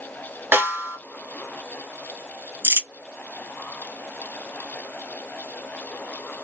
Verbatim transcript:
(no speech)